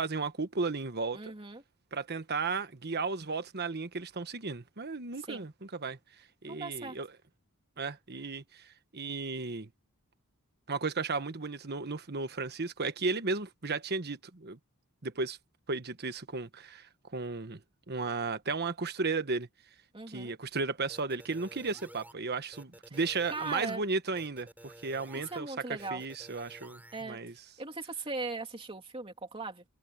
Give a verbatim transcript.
fazem uma cúpula ali em volta uhum. pra tentar guiar os votos na linha que eles estão seguindo. Mas nunca, nunca vai. Não e, dá certo. Eu, é, e, e uma coisa que eu achava muito bonita no, no, no Francisco é que ele mesmo já tinha dito, depois foi dito isso com, com uma, até uma costureira dele, uhum. que a costureira pessoal dele, que ele não queria ser papa. E eu acho isso que deixa Cara, mais bonito ainda, porque aumenta é o sacrifício, legal. eu acho é, mais... Eu não sei se você assistiu o filme Conclave.